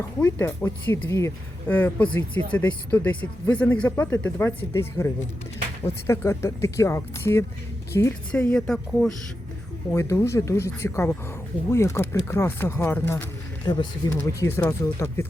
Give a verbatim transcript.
Рахуйте, оці дві е, позиції, це десь сто десять, ви за них заплатите двадцять десь гривень. Ось так, такі акції. Кільця є також. Ой, дуже-дуже цікаво. Ой, яка прикраса гарна. Треба собі, мабуть, її зразу так відкрити.